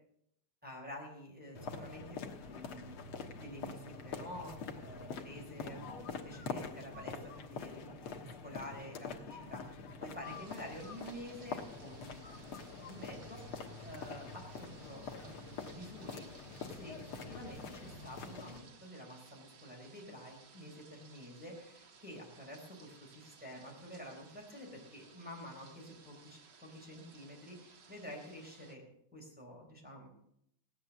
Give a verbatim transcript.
avrai eh, sicuramente delle misure, no, prese precedenti alla palestra per vedere muscolare la velocità. Puoi fare che magari ogni mese un metro eh, appunto misuri se effettivamente c'è stato un aumento della massa muscolare. Vedrai mese per mese che attraverso questo sistema troverà la motivazione, perché man mano, anche se pochi, pochi centimetri, vedrai crescere questo, diciamo,